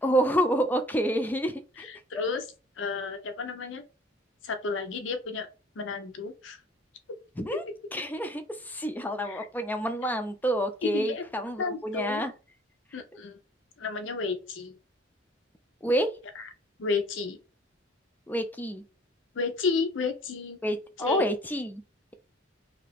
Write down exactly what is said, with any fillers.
Oh, oke. Terus, eee, siapa namanya, satu lagi dia punya menantu. Sialan punya menantu, oke, Iya, kamu belum punya menantu. Mhm, namanya Weci. We? Ya, Weci. Weki? Weci Weci, We oh, C. Weci.